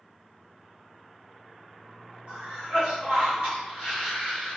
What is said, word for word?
(no speech)